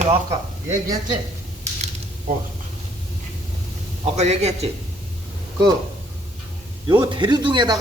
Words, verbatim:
아까 얘기했지? 어. 아까 얘기했지? 그 요 대류등에다가